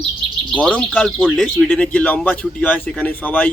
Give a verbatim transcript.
গরমকাল পড়লে সুইডেনের যে লম্বা ছুটি হয় সেখানে সবাই